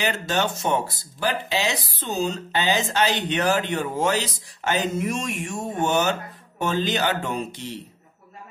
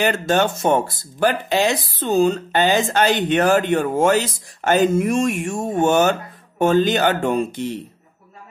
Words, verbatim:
the fox. But as soon as I heard your voice, I knew you were only a donkey.